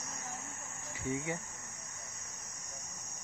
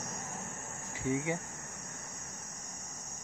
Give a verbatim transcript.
ठीक है।